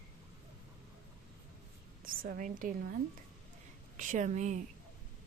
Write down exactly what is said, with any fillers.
seventeen month ಕ್ಷಮೆ